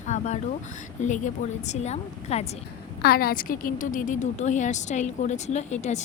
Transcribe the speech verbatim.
আবারও লেগে পড়েছিলাম কাজে। আর আজকে কিন্তু দিদি দুটো হেয়ার স্টাইল করেছিল, এটা